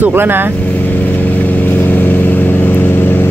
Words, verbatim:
สุกแล้วนะ